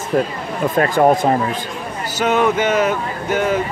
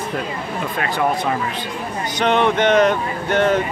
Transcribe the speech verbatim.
that affects Alzheimer's. So the the